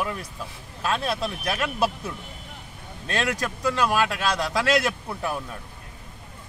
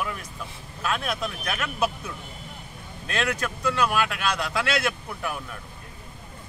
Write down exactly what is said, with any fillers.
గౌరవిస్తాం. కానీ అతను జగన్ భక్తుడు. నేను చెప్తున్న మాట కాదు, అతనే చెప్పుకుంటా ఉన్నాడు.